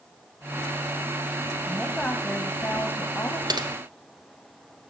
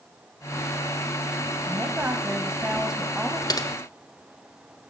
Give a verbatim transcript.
En net waren de vuilnis met alle